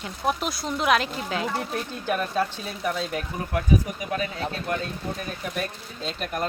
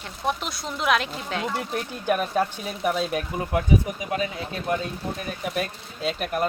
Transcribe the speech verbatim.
কত সুন্দর আরেকটি ব্যাগ। মুভি পেটি যারা চাচ্ছিলেন তারা এই ব্যাগগুলো পারচেজ করতে পারেন। একেবারে ইম্পোর্টেড একটা ব্যাগ, একটা কালার